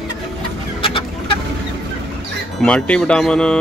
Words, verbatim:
multivitamin